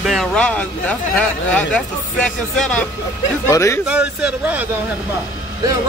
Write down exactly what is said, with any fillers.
Damn rods. That's, that, that's the second set of. This is the third set of rods I don't have to buy. Damn